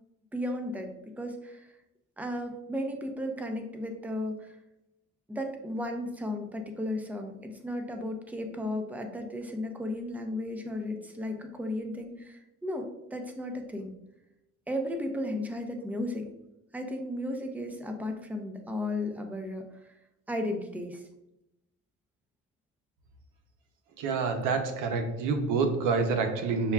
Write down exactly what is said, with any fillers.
beyond that, because uh, many people connect with uh, that one song, particular song. It's not about K-pop, uh, that is in the Korean language or it's like a Korean thing. No, that's not a thing. Every people enjoy that music. I think music is apart from all our uh, identities. Yeah, that's correct. You both guys are actually